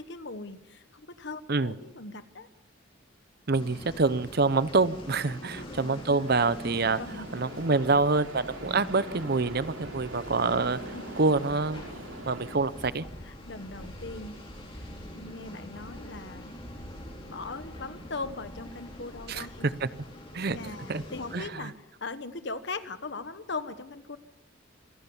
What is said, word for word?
cái mùi không có thơm Ừm. nổi bằng gạch á. Mình thì sẽ thường cho mắm tôm, cho mắm tôm vào thì, à, nó cũng mềm rau hơn và nó cũng át bớt cái mùi nếu mà cái mùi mà của cua nó mà mình không lọc sạch ấy. Lần đầu tiên nghe bạn nói là bỏ mắm tôm vào trong canh cua rau đay. Chà, thì hổng biết là ở những cái chỗ khác họ có bỏ mắm tôm vào trong canh cua